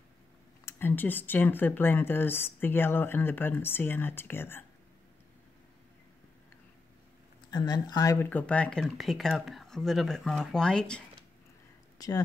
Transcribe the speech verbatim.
and just gently blend those, the yellow and the burnt sienna together. And then I would go back and pick up a little bit more white, just